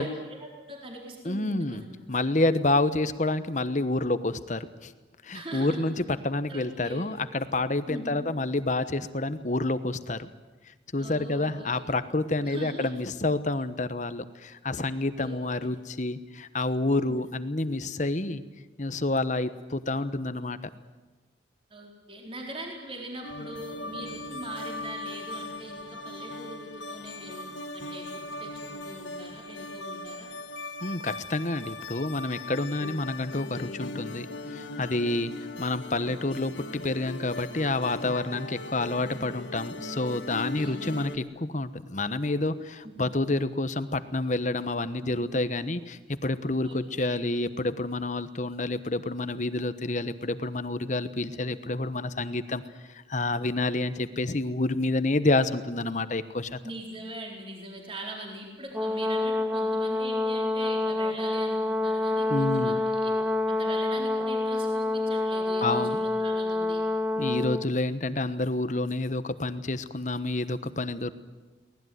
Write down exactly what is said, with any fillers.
ఎక్కడో కనిపిస్తూ ఉంటుంది హ్మ్. మనకి. మళ్ళీ అది బాగు చేసుకోవడానికి మళ్ళీ ఊర్లోకొస్తారు. ఊరు నుంచి పట్టణానికి వెళ్తారు. అక్కడ పాడైపోయిన హ్మ్. తర్వాత మళ్ళీ బా చేసుకోవడానికి ఊర్లోకొస్తారు. చూసారు కదా! ఆ ఓకే. ప్రకృతి అనేది అక్కడ మిస్ అవుతా ఉంటారు వాళ్ళు. ఆ సంగీతము, ఆ రుచి, ఆ ఊరు అన్నీ మిస్ అయ్యి సో, అలా అయిపోతా ఉంటుందన్నమాట. ఓకే. నగరానికి వెళ్ళినప్పుడు మీ రుచి మారిందా? లేదు అంటే ఇంకా పల్లెటూరు రుచితోనే మీరు అంటే గుర్తు తెచ్చుకుంటూ ఉంటారా? వెళ్తూ ఉంటారా? హ్మ్. ఖచ్చితంగా అండి. ఇప్పుడు మనం ఎక్కడున్నా గాని మనకంటూ ఒక రుచి ఉంటుంది. అది మనం పల్లెటూరులో పుట్టి పెరిగాం కాబట్టి ఆ వాతావరణానికి ఎక్కువ అలవాటు పడుంటాం. సో, దాని రుచి మనకి ఎక్కువగా ఉంటుంది. మనమేదో బతుకు తెరువు కోసం పట్నం వెళ్ళడం అవన్నీ జరుగుతాయి గానీ, ఎప్పుడెప్పుడు హ్మ్. ఊరికొచ్చేయాలి, ఎప్పుడెప్పుడు మనం వాళ్ళతో ఉండాలి, ఎప్పుడెప్పుడు మన వీధిలో తిరగాలి, ఎప్పుడెప్పుడు మన ఊరుగాలి పీల్చాలి, ఎప్పుడెప్పుడు మన సంగీతం ఆహ్, వినాలి అని చెప్పేసి ఊరి మీదనే ధ్యాస ఉంటుందన్నమాట ఎక్కువ శాతం. నిజమే అండి. నిజమే. చాలా మంది ఇప్పుడు క మీరన్నట్టు కొంతమంది ఏంటి అంటే ఇట్లా వెళ్ళాలి అనుకుంటారు గానీ, హ్మ్. కొంతమంది అంత వెళ్ళడానికి కూడా ఇంట్రెస్ట్ చూపించట్లేదు ఈ అవును. రోజుల్లో చాలామంది. ఈ రోజుల్లో ఏంటంటే అందరూ ఊర్లోనే ఏదో ఒక పని చేసుకుందాము, ఏదో ఒక పని దొ